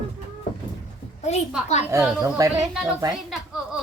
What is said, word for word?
ไปดิก่อนเออลงไปลงไปลงไป